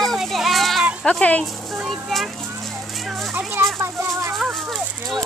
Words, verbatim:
Okay.